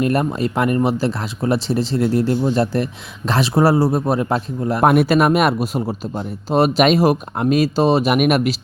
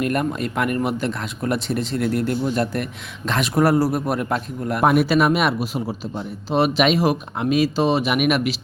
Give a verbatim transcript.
নিলাম। এই পানির মধ্যে ঘাসগুলা ছিঁড়ে ছিঁড়ে দিয়ে দেবো, যাতে ঘাসগুলা লোভে পড়ে পাখিগুলা পানিতে নামে আর গোসল করতে পারে। তো যাই হোক, আমি তো জানি না বৃষ্টি